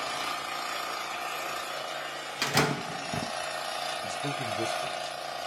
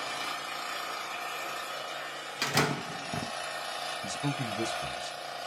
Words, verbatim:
He spoke in whispers,